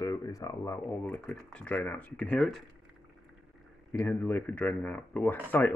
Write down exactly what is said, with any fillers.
is that will allow all the liquid to drain out. So you can hear it, you can hear the liquid draining out. But we'll sight